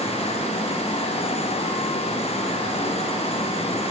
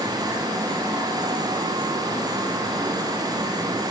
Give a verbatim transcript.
(no speech)